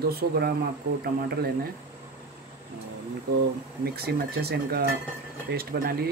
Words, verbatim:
दो सौ ग्राम आपको टमाटर लेना है और उनको मिक्सी में अच्छे से इनका पेस्ट बना लीजिए।